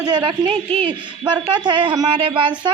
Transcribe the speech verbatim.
रखने की बरकत है हमारे बादशाह